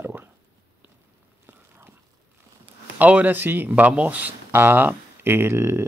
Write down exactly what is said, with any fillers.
árbol. Ahora sí, vamos a el